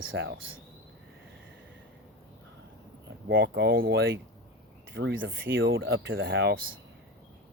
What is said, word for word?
this house. I'd walk all the way through the field up to the house,